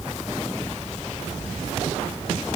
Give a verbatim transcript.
(no speech)